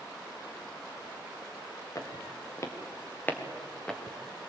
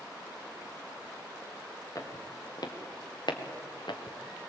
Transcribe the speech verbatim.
(no speech)